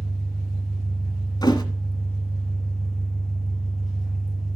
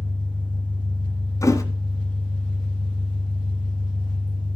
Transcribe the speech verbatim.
(no speech)